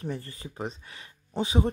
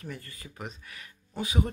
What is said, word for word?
Mais je suppose. On se retrouve.